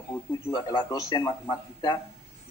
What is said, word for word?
puluh tujuh adalah dosen matematika